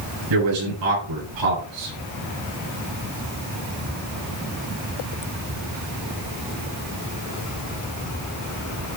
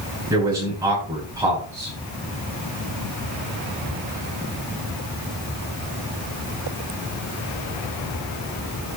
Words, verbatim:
There was an awkward pause.